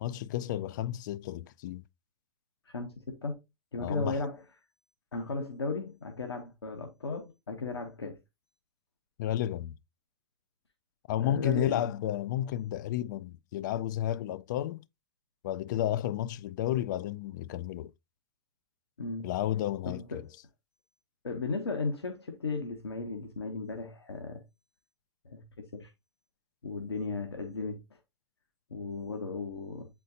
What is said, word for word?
ماتش الكاس هيبقى خمسة ستة بالكتير. خمسة ستة يبقى اه كده هو ما هيلعب. هنخلص الدوري بعد كده يلعب الأبطال بعد كده يلعب الكاس. غالبا، او ممكن غالبا. يلعب، ممكن تقريبا يلعبوا ذهاب الابطال، بعد كده اخر ماتش في الدوري، بعدين يكملوا مم. العودة ونهائي طب الكاس. بالنسبة أنت شفت شفت إيه الإسماعيلي الإسماعيلي امبارح آه، آه، خسر والدنيا اتأزمت ووضعه